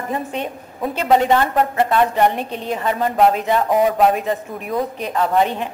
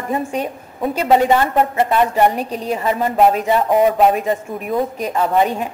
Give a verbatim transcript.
माध्यम से उनके बलिदान पर प्रकाश डालने के लिए हरमन बावेजा और बावेजा स्टूडियोज के आभारी हैं।